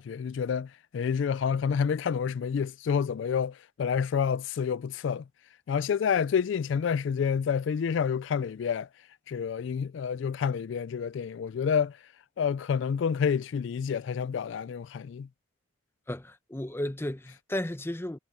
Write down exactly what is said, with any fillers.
觉，就觉得哎，这个好像可能还没看懂是什么意思，最后怎么又本来说要刺又不刺了。然后现在最近前段时间在飞机上又看了一遍这个英呃，又看了一遍这个电影，我觉得呃可能更可以去理解他想表达那种含义。呃，我呃对，但是其实